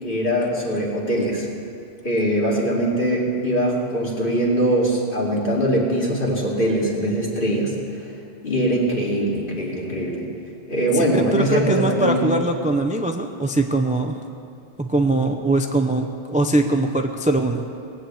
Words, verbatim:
que era sobre hoteles. Eh, básicamente iba construyendo, aumentándole pisos a los hoteles en vez de estrellas. Y era increíble, increíble, increíble. Eh, Sí, pe- bueno, en pero esa creo que es más época para también, jugarlo con amigos, ¿no? O sí, como, o como, o es como, o sí, como jugar solo uno.